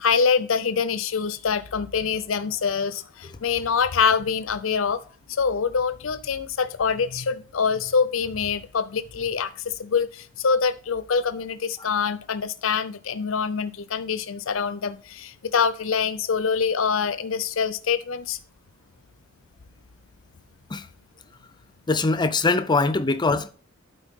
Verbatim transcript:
highlight the hidden issues that companies themselves may not have been aware of. So, don't you think such audits should also be made publicly accessible so that local communities can't understand the environmental conditions around them without relying solely on industrial statements? That's an excellent point because